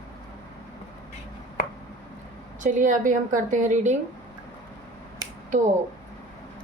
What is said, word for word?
चलिए अभी हम करते हैं रीडिंग। तो